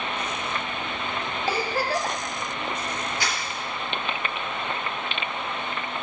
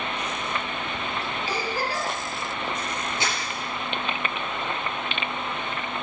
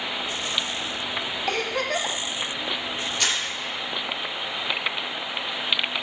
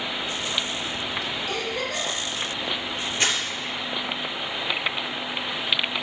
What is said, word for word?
(no speech)